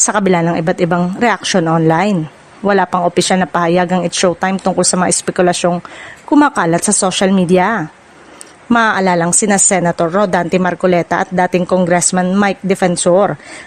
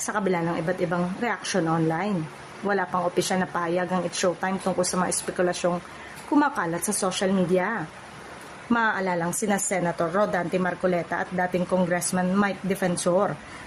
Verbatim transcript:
sa kabila ng iba't ibang reaction online. Wala pang opisyal na pahayag ang It's Showtime tungkol sa mga espekulasyong kumakalat sa social media. Maaalalang sina Senator Rodante Marcoleta at dating Congressman Mike Defensor